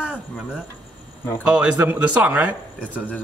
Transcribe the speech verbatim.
Remember that? No. Oh, it's the the song, right? It's the,